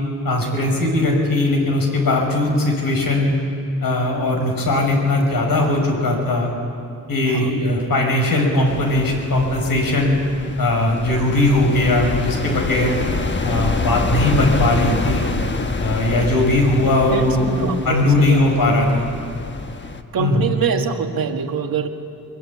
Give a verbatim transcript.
Transparency भी रखी, लेकिन उसके बावजूद सिचुएशन अ, और नुकसान इतना ज़्यादा हो चुका था कि अ, फाइनेंशियल कॉम्पनेश कॉम्पेंसेशन अ, ज़रूरी हो गया, जिसके बगैर अ, बात नहीं बन पा रही थी, अ, या जो भी हुआ वो ऐसा हाँ, अनडू नहीं हो पा रहा था। कंपनीज़ में ऐसा होता है देखो अगर